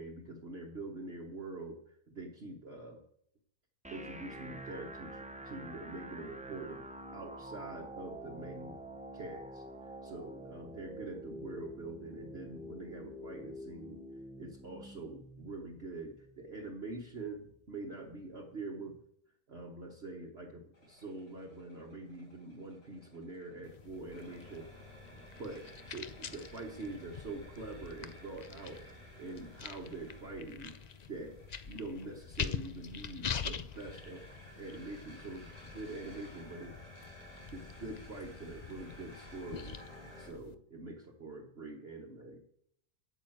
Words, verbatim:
because when they're building their world, they keep uh, introducing new characters to you and making it important outside of the main cast. So um, they're good at the world building, and then when they have a fighting scene, it's also really good. The animation may not be up there with, um, let's say, like a Solo Leveling or maybe even One Piece when they're at full animation, but the, the fight scenes are so clever and thought out in how they're fighting that you don't necessarily even need the best of animation. So good animation, but it's, it's good fights and a really good story. So it makes for a great anime.